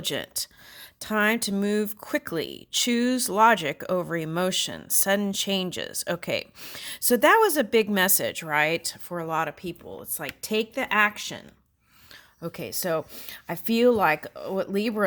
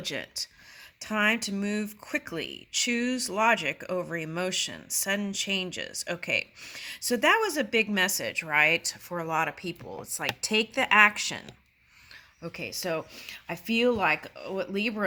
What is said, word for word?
intelligent. Time to move quickly. Choose logic over emotion. Sudden changes. Okay, so that was a big message, right, for a lot of people. It's like, take the action. Okay, so I feel like what Libra